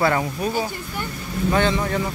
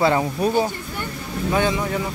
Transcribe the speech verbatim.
Para un jugo. No, yo no, yo no.